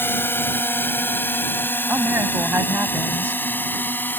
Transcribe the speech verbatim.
A miracle had happened.